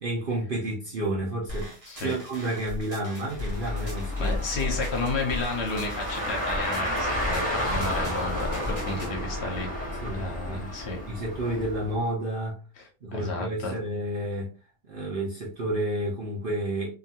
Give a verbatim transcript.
è in competizione, forse sia a Londra che a Milano, ma anche a Milano è non Beh, sì, secondo me Milano è l'unica città italiana che si può andare a Londra da quel punto di vista lì. Sì, eh, sì. I settori della moda, dovrebbe esatto. essere eh, il settore comunque